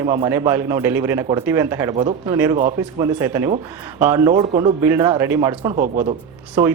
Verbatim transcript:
ನಿಮ್ಮ ಮನೆ ಬಾಗಿಲಿಗೆ ನಾವು ಡೆಲಿವರಿನ ಕೊಡ್ತೀವಿ ಅಂತ ಹೇಳ್ಬೋದು. ನೇರವಾಗಿ ಆಫೀಸ್ಗೆ ಬಂದು ಸಹಿತ ನೀವು ನೋಡಿಕೊಂಡು ಬಿಲ್ನ ರೆಡಿ ಮಾಡಿಸ್ಕೊಂಡು ಹೋಗ್ಬೋದು. ಸೊ